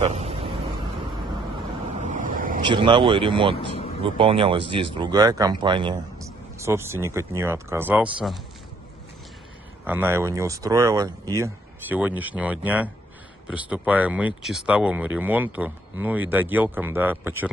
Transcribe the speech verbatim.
Черновой ремонт выполняла здесь другая компания. Собственник от нее отказался. Она его не устроила. И с сегодняшнего дня приступаем мы к чистовому ремонту, ну и доделкам, да, по черновой.